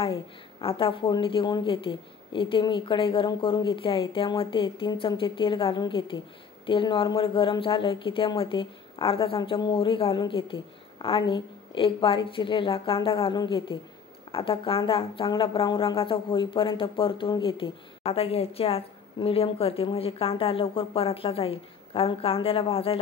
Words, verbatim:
आहे. आता फोडणी देऊन घेते. इथे मी कढई गरम करून घेतली आहे. त्यामध्ये तीन चमचे तेल घालून घेते. तेल नॉर्मल गरम झालं की त्यामध्ये अर्धा चमचा मोहरी घालून घेते आणि एक बारीक चिरलेला कांदा घालून घेते. आता कांदा चांगला ब्राऊन रंगाचा होईपर्यंत परतून घेते. आता गॅसची आच मीडियम करते म्हणजे कांदा लवकर परतला जाईल, कारण कांद्याला भाजायला